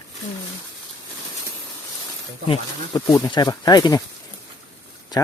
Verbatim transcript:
นี่ปูดๆเนี่ยใช่ปะใช่ที่เนี่ย